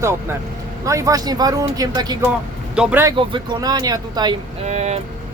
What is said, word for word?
istotne. No i właśnie warunkiem takiego dobrego wykonania tutaj e,